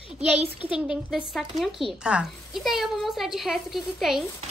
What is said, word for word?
E é isso que tem dentro desse saquinho aqui. Tá. E daí eu vou mostrar de resto o que que tem